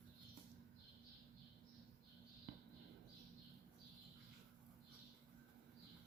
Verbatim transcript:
(no speech)